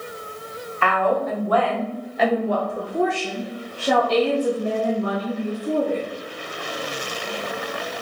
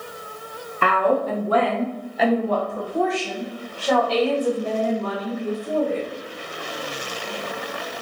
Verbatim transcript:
How and when, and in what proportion, shall aids of men and money be afforded?